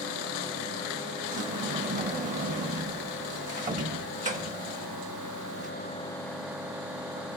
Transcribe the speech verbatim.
(no speech)